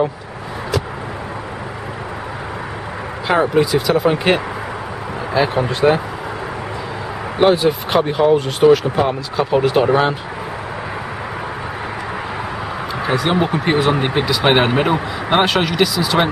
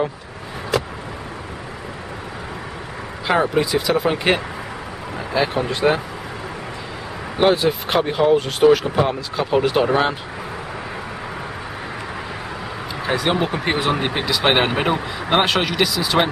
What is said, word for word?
Parrot Bluetooth telephone kit, aircon just there. Loads of cubby holes and storage compartments, cup holders dotted around. Okay, so the onboard computer is on the big display there in the middle. Now that shows you distance to entry.